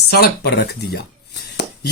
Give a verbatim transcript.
सड़क पर रख दिया।